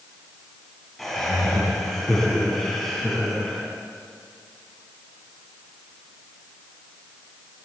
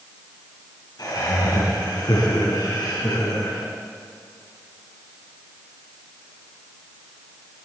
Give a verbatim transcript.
(no speech)